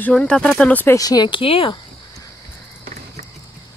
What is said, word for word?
O Júnior tá tratando os peixinhos aqui, ó.